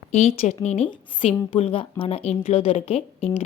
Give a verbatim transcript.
ఈ చట్నీని సింపుల్గా మన ఇంట్లో దొరికే ఇంగ్రీ